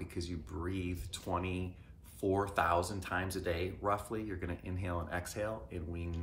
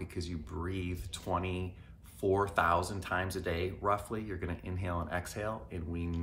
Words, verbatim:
because you breathe twenty-four thousand times a day, roughly. You're gonna inhale and exhale, and we